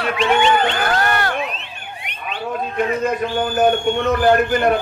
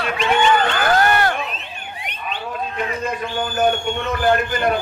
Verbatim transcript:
ఆ రోజు తెలుగుదేశంలో ఉండే వాళ్ళు కుమ్మనూరులో అడిగిపోయినారు.